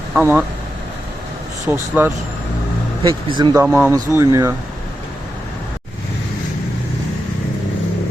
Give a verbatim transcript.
Ama soslar pek bizim damağımıza uymuyor.